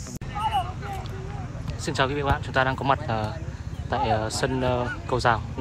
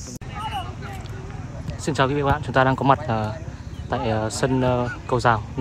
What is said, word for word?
Xin chào quý vị và các bạn, chúng ta đang có mặt uh, tại uh, sân uh, cầu Rào.